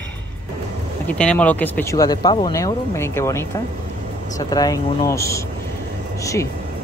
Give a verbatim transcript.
Aquí tenemos lo que es pechuga de pavo, un euro. Miren qué bonita. Se traen unos, sí,